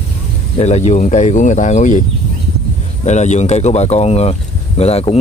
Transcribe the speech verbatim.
Đây là vườn cây của người ta quý vị. Đây là vườn cây của bà con, người ta cũng